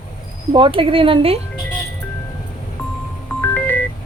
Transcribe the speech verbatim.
Bottle green అండి.